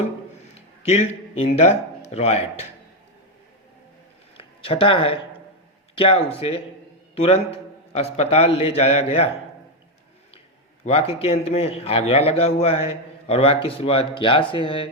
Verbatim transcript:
killed in the riot। छठा है, क्या उसे तुरंत अस्पताल ले जाया गया। वाक्य के अंत में आ गया लगा हुआ है और वाक्य की शुरुआत क्या से है।